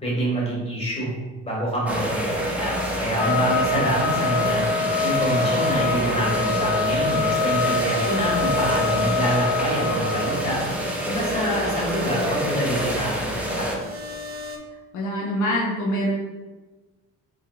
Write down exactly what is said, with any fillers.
puwedeng maging issue bago ka mag-prepare. Yan, kaya maraming salamat sa mga impormasyon na ibinahagi mo sa'kin ngayon. Mas naintindihan ko na kung paano naglalakbay ang mga balita mula sa isang lugar papunta dito sa ating bansa. Walang anuman, kung meron